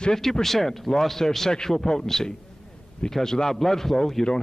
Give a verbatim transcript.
fifty percent lost their sexual potency, because without blood flow, you don't